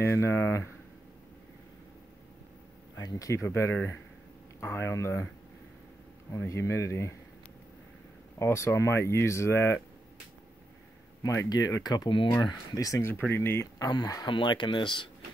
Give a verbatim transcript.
and uh, I can keep a better eye on the on the humidity. Also, I might use that. Might get a couple more. These things are pretty neat. I'm I'm liking this